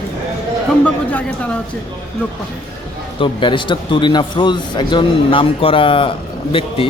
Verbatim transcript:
সম্ভাব্য জায়গায় তারা হচ্ছে লোক পাঠায়। তো ব্যারিস্টার তুরিন আফরোজ একজন নামকরা ব্যক্তি,